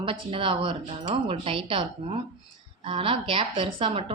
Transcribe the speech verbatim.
ரொம்ப சின்னதாகவும் இருந்தாலும் உங்களுக்கு டைட்டாக இருக்கும். ஆனால் கேப் பெருசாக மட்டும்